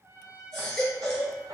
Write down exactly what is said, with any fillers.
(no speech)